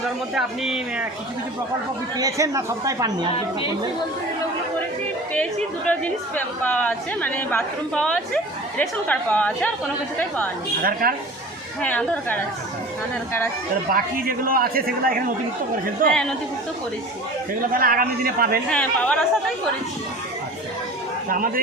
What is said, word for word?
তার মধ্যে আপনি কিছু কিছু প্রকল্প পেয়েছেন না সবটাই পাননি? পেয়েছি, দুটো জিনিস পাওয়া আছে, মানে বাথরুম পাওয়া আছে, রেশন কার্ড পাওয়া আছে, আর কোনো কিছুটাই পাওয়া নেই। আধার কার্ড? হ্যাঁ আধার কার্ড আছে, আধার কার্ড আছে। তাহলে বাকি যেগুলো আছে সেগুলো এখানে নথিভুক্ত করেছেন তো? হ্যাঁ নথিভুক্ত করেছি। সেগুলো তাহলে আগামী দিনে পাবেন? হ্যাঁ পাওয়ার আশাটাই করেছি। আমাদের